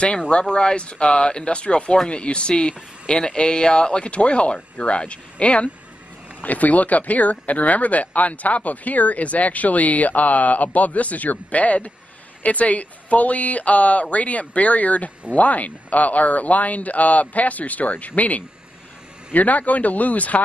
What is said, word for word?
same rubberized uh, industrial flooring that you see in a uh, like a toy hauler garage. And if we look up here, and remember that on top of here is actually uh, above this is your bed. It's a fully uh, radiant barriered line uh, or lined uh, pass-through storage, meaning you're not going to lose hot